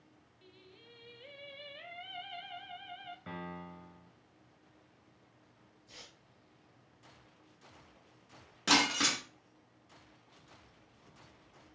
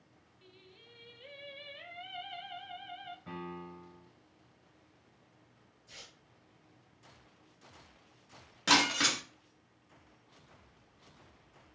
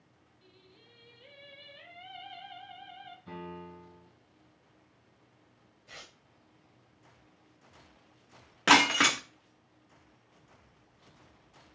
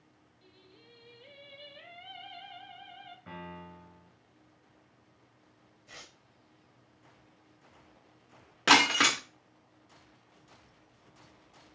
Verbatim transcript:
(no speech)